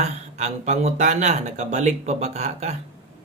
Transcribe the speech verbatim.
Ang pangutana, nakabalik pa ba ka?